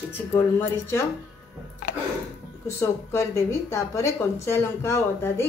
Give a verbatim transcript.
किछि गोलमरीच को सोक कर देबी तापरे कंचा लंका अदा दे